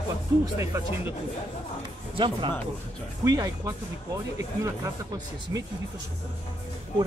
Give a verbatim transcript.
Tu stai facendo tu. Gianfranco, qui hai quattro di cuori e qui una carta qualsiasi, metti il dito sopra.